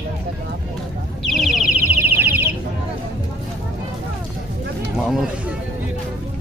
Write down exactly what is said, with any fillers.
মানুষ